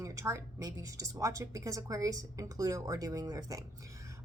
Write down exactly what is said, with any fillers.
your chart, maybe you should just watch it because Aquarius and Pluto are doing their thing.